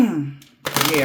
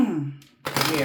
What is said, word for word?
Ini